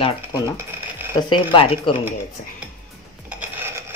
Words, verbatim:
लाटतो ना तसे हे बारीक करून घ्यायचं आहे.